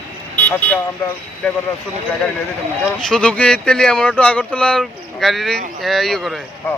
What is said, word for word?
আজকে আমরা ড্রাইভাররা শ্রমিকরা গাড়ি নিয়ে যেতাম না, কারণ শুধু কি তেলিয়ামোড়া টু আগরতলার গাড়ি ইয়ে করে। হ্যাঁ